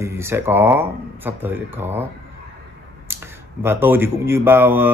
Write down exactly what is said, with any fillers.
thì sẽ có sắp tới sẽ có. Và tôi thì cũng như bao